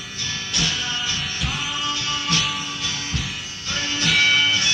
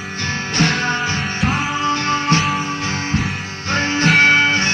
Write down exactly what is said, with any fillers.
(no speech)